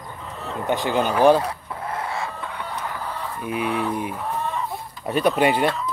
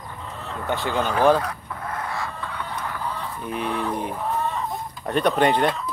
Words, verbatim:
Ele tá chegando agora. E a gente aprende, né?